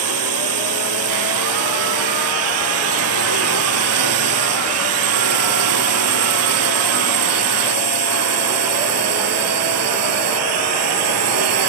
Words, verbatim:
(no speech)